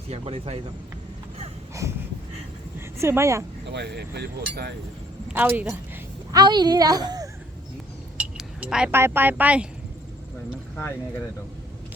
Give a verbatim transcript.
เสียงบริไซครับซื้อมาอย่างทำไมเองไม่โพสไซเอาอีกอ่ะเอาอีกนี่แล้วไปไปไปไปไปมันค่ายไงก็ได้ตรง